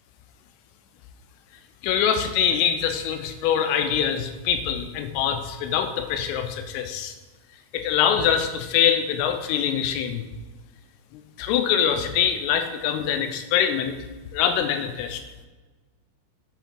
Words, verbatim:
Curiosity leads us to explore ideas, people, and paths without the pressure of success. It allows us to fail without feeling ashamed. Through curiosity, life becomes an experiment rather than a test.